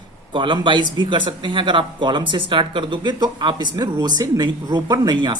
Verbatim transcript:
Column wise भी कर सकते हैं। अगर आप कॉलम से स्टार्ट कर दोगे तो आप इसमें रो से नहीं रो पर नहीं आ सकते।